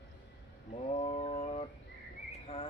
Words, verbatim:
một hai